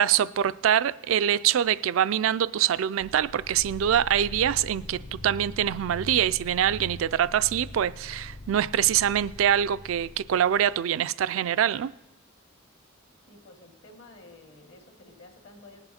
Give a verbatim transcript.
soportar el hecho de que va minando tu salud mental, porque sin duda hay días en que tú también tienes un mal día y si viene alguien y te trata así, pues no es precisamente algo que, que colabore a tu bienestar general, ¿no?